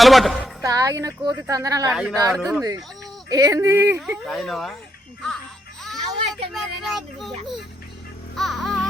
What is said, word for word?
అలవాటు తాగిన కోతి తందనాలు ఆడుతుంది ఏంది